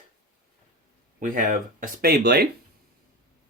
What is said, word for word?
We have a spade blade,